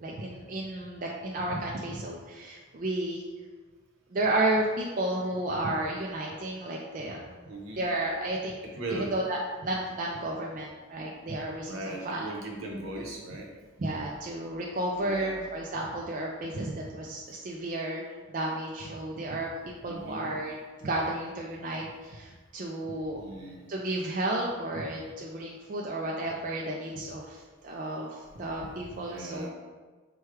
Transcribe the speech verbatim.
like in in the in our country. So we there are people who are uniting, like they hmm they're I think, It even will, though that not non-government, right, they are raising some right? It funds will give them to, voice, right? yeah, to Right. recover. For example, there are places that was severe damage, so there are people who hmm are gathering to unite to mm to give help or to bring food or whatever the needs of of the people. So Yeah.